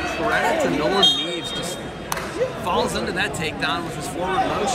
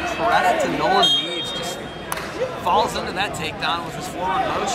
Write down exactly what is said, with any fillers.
Credit to Nolan Reeves, just falls into that takedown with his forward motion.